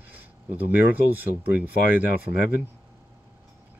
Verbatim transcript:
He'll do miracles. He'll bring fire down from heaven.